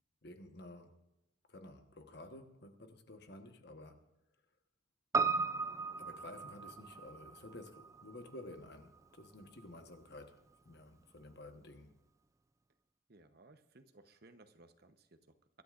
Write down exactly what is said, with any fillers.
Wegen 'ner, keine Ahnung, Blockade nennt man das wahrscheinlich, aber aber greifen kann ich's nicht. Aber es fällt mir jetzt, wo wir drüber reden, ein. Das ist nämlich die Gemeinsamkeit von der von den beiden Dingen. Ja, ich finde es auch schön, dass du das Ganze jetzt auch a